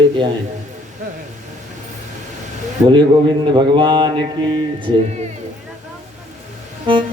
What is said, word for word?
बोलिए गोविंद भगवान की जय।